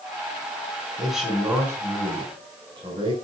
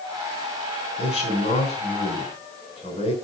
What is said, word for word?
They should not move till they